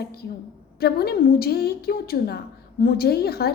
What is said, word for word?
क्यों? प्रभु ने मुझे ही क्यों चुना? मुझे ही हर